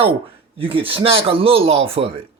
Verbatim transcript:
you can snack a little off of it.